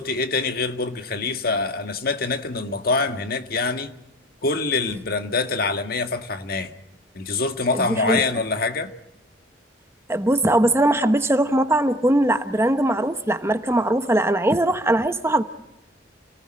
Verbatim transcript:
ايه تاني غير برج خليفة؟ انا سمعت هناك ان المطاعم هناك يعني كل البراندات العالمية فاتحة هناك. انت زرت مطعم دي معين حقيقة. ولا حاجة؟ بص، او بس انا ما حبيتش اروح مطعم يكون لا براند معروف لا ماركه معروفه، لا انا عايزه اروح انا عايزه اروح